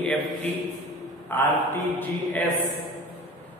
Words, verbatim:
N E F T, R T G S,